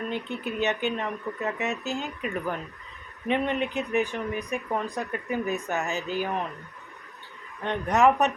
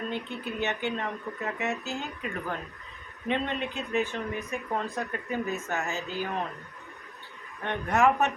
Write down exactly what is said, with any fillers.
करने की क्रिया के नाम को क्या कहते हैं? किण्वन। निम्नलिखित देशों में से कौन सा कृत्रिम रेशा है? रेयॉन। घाव पर